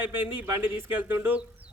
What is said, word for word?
అయిపోయింది, బండి తీసుకెళ్తుండు.